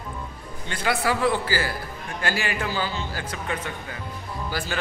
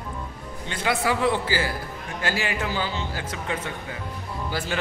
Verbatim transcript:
मिश्रा सब ओके है, any item हम एक्सेप्ट कर सकते हैं, बस मेरा